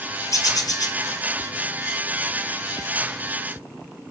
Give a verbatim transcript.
(no speech)